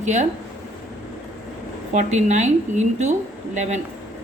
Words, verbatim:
here forty-nine into eleven.